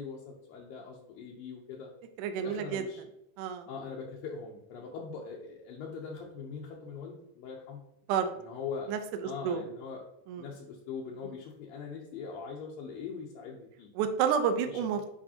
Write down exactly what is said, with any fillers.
وصل السؤال ده قصده إيه بيه وكده، فكرة في الآخر جميلة أنا جدًا، مش آه. آه، أنا باكافئهم، فأنا باطبّق آآ المبدأ ده أنا خدته من مين، خدته من والدي الله يرحمه، برضه، إن هو نفس آه، الأسلوب، إن هو إمم. نفس الأسلوب، إن هو إمم. بيشوفني أنا نِفْسي إيه أو عايز أوصل لإيه ويساعدني فيه. والطلبة بيبقوا مش مب